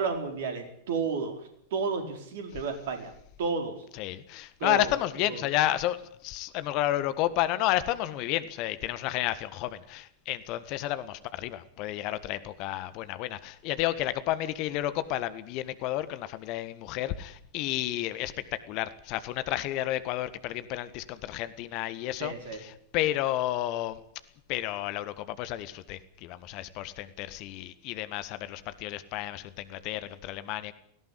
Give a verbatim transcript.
los mundiales, todos, todos, yo siempre veo a España, todos. Sí. No, ahora estamos bien, o sea, ya so, hemos ganado la Eurocopa, no, no, ahora estamos muy bien, o sea, y tenemos una generación joven. Entonces ahora vamos para arriba, puede llegar otra época buena, buena. Y ya te digo que la Copa América y la Eurocopa la viví en Ecuador con la familia de mi mujer y espectacular. O sea, fue una tragedia lo de Ecuador que perdió en penaltis contra Argentina y eso, sí, sí. pero pero la Eurocopa pues la disfruté. Íbamos a Sports Centers y, y demás a ver los partidos de España contra Inglaterra, contra Alemania,